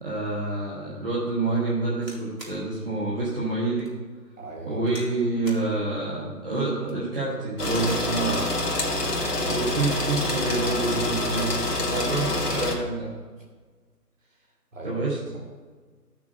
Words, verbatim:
آه، الواد المهاجم ده اللي اسمه اللي اسمه فيستون مايلي، ايوه. والكابتن وفي قصة كده برضه كانت بتحصل. فكنت الأيام ده. طب ايوه قشطة.